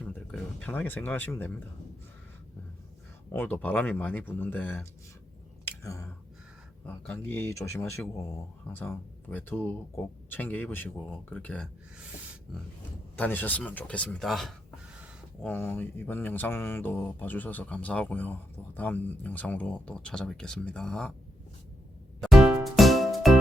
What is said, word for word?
하시면 될 거예요. 편하게 생각하시면 됩니다. 오늘도 바람이 많이 부는데 어, 감기 조심하시고 항상 외투 꼭 챙겨 입으시고 그렇게 음, 다니셨으면 좋겠습니다. 어, 이번 영상도 봐주셔서 감사하고요. 또 다음 영상으로 또 찾아뵙겠습니다.